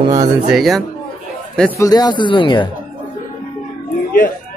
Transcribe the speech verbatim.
Mazin ekan. Necha pul deyapsiz bunga? Bunga